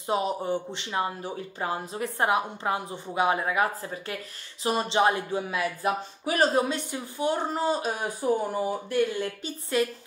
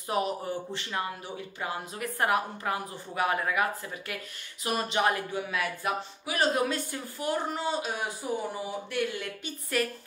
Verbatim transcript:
sto uh, cucinando il pranzo, che sarà un pranzo frugale, ragazze, perché sono già le due e mezza. Quello che ho messo in forno uh, sono delle pizzette